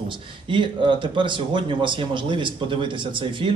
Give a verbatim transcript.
І тепер сьогодні у вас є можливість подивитися цей фільм.